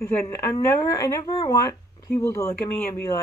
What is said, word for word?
I said, I never, I never want people to look at me and be like,